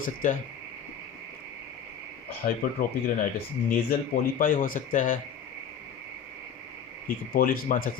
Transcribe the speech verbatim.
सकता है, हाइपरट्रोपिक rhinitis, nasal पॉलीपाई हो सकता है, ठीक है, पॉलिप्स मान सकते